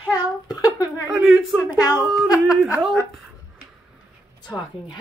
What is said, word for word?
Help. I, I need somebody help. help. Talking